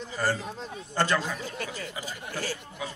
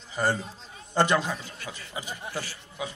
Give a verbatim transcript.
حلو ارجع مكانك. ارجع ارجع